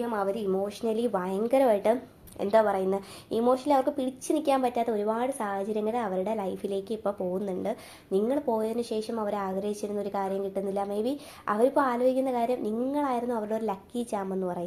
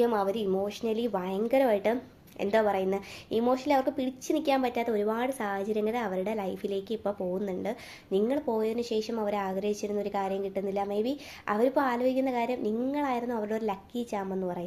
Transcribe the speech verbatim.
അവർ emotionally ഭയങ്കരമായിട്ട് എന്താ പറയുന്നത്, ഇമോഷണലി അവർക്ക് പിടിച്ചു നിൽക്കാൻ പറ്റാത്ത ഒരുപാട് സാഹചര്യങ്ങൾ അവരുടെ ലൈഫിലേക്ക് ഇപ്പോൾ പോകുന്നുണ്ട്. നിങ്ങൾ പോയതിന് ശേഷം അവർ ആഗ്രഹിച്ചിരുന്ന ഒരു കാര്യം കിട്ടുന്നില്ല. മേ ബി അവരിപ്പോൾ ആലോചിക്കുന്ന കാര്യം നിങ്ങളായിരുന്നു അവരുടെ ഒരു ലക്കി ചാമ്പെന്ന് പറയുന്നത്.